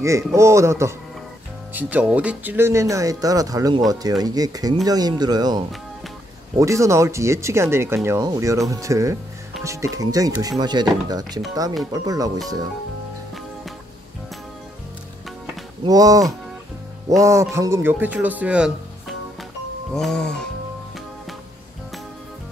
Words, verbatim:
이게 어 나왔다. 진짜 어디 찌르느냐에 따라 다른 것 같아요. 이게 굉장히 힘들어요. 어디서 나올지 예측이 안 되니까요. 우리 여러분들 하실 때 굉장히 조심하셔야 됩니다. 지금 땀이 뻘뻘 나고 있어요. 와, 와 방금 옆에 찔렀으면 와